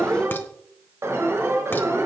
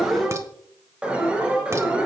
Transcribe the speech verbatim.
(no speech)